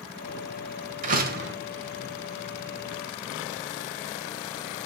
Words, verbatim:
(no speech)